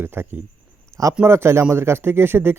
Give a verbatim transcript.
থাকি। আপনারা চাইলে আমাদের কাছ থেকে এসে দেখে